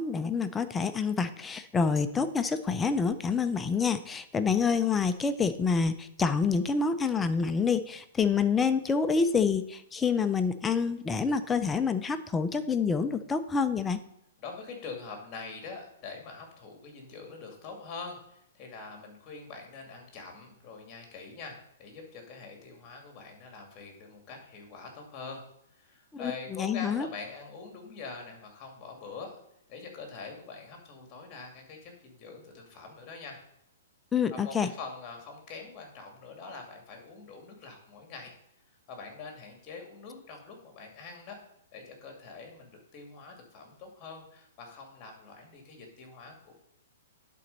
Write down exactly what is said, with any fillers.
để mà có thể ăn vặt, rồi tốt cho sức khỏe nữa. Cảm ơn bạn nha. Vậy bạn ơi, ngoài cái việc mà chọn những cái món ăn lành mạnh đi, thì mình nên chú ý gì khi mà mình ăn để mà cơ thể mình hấp thụ chất dinh dưỡng được tốt hơn vậy bạn? Đối với cái trường hợp này đó, để mà hấp thụ cái dinh dưỡng nó được tốt hơn, thì là mình khuyên bạn nên ăn chậm rồi nhai kỹ nha, để giúp cho cái hệ tiêu hóa của bạn nó làm việc được một cách hiệu quả tốt hơn. Ừm, Rồi cố vậy gắng hả? là bạn ăn uống đúng giờ nè, và không bỏ bữa, để cho cơ thể của bạn hấp thu tối đa các cái chất dinh dưỡng từ thực phẩm nữa đó nha. Ừm, Và ô một cái phần, à, không kém quan trọng nữa đó là bạn phải uống đủ nước lọc mỗi ngày. Và bạn nên hạn chế uống nước trong lúc mà bạn ăn đó, để cho cơ thể mình được tiêu hóa thực phẩm tốt hơn và không làm loãng đi cái dịch tiêu hóa của